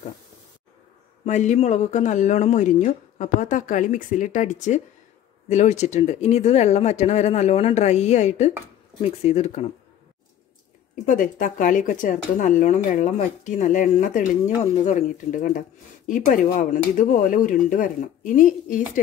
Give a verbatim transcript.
കൊടുക്കാം. മല്ലി മുളകൊക്കെ നല്ലോണം മൊരിഞ്ഞു. അപ്പോൾ ആ തക്കാളി മിക്സിയിലിട്ട് അടിച്ച് ഇതിലൊഴിച്ചിട്ടുണ്ട്. ഇനി ഇത് വെള്ളം വറ്റണ വരെ നല്ലോണം ഡ്രൈ ആയിട്ട് മിക്സ് ചെയ്തെടുക്കണം. ഇപ്പോൾ അതെ തക്കാളിയൊക്കെ ചേർത്ത് നല്ലോണം വെള്ളം വറ്റി നല്ല എണ്ണ തെളിഞ്ഞ് വന്ന് തുടങ്ങിയിട്ടുണ്ട്. കണ്ട ഈ പരുവാവണം, ഇതുപോലെ ഉരുണ്ട് വരണം. ഇനി ഈ